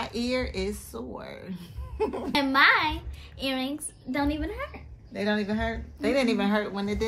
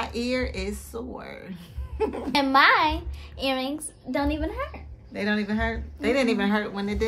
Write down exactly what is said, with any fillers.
My ear is sore. And my earrings don't even hurt. They don't even hurt? They mm-hmm. didn't even hurt when it did.